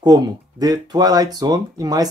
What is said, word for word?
como The Twilight Zone e mais